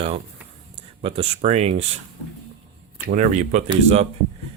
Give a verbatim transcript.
out. But the springs, whenever you put these up,